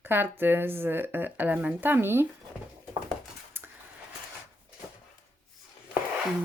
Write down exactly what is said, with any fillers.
karty z elementami.